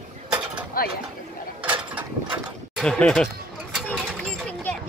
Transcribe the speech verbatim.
Oh yeah, it's better. See if you can get